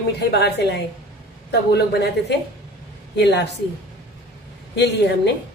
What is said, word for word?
मिठाई बाहर से लाए तब वो लोग बनाते थे ये लापसी, ये लिए हमने।